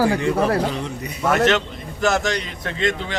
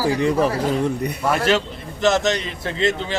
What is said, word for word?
भाजप इथं आता सगळे तुम्ही